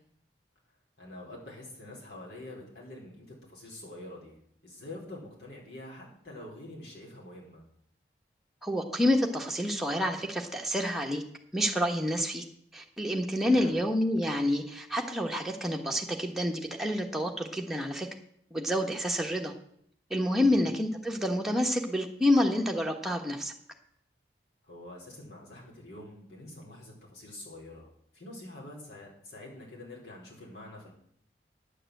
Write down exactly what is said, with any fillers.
انا اوقات بحس ناس حواليا بتقلل من قيمة التفاصيل الصغيرة دي. ازاي افضل مقتنع بيها حتى لو غيري مش شايفها مهمة؟ هو قيمة التفاصيل الصغيرة على فكرة في تأثيرها عليك مش في رأي الناس فيك. الامتنان امم. اليومي يعني حتى لو الحاجات كانت بسيطة جدا دي بتقلل التوتر جدا على فكرة، وبتزود إحساس الرضا. المهم إنك أنت امم. تفضل متمسك بالقيمة اللي أنت جربتها بنفسك. هو اساسا مع زحمة اليوم بننسى نلاحظ التفاصيل الصغيرة. في نصيحة بقى تساعد- تساعدنا كده نرجع نشوف المعنى في